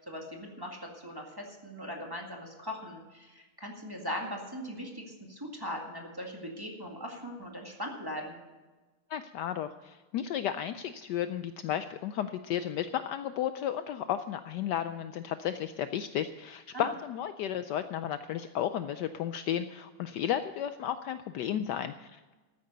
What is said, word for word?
sowas wie Mitmachstation auf Festen oder gemeinsames Kochen. Kannst du mir sagen, was sind die wichtigsten Zutaten, damit solche Begegnungen offen und entspannt bleiben? Na klar doch. Niedrige Einstiegshürden wie zum Beispiel unkomplizierte Mitmachangebote und auch offene Einladungen sind tatsächlich sehr wichtig. Ah, Spaß und Neugierde sollten aber natürlich auch im Mittelpunkt stehen und Fehler, die dürfen auch kein Problem sein.